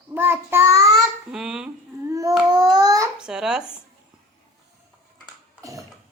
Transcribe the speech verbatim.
બતક, મોર. સરસ.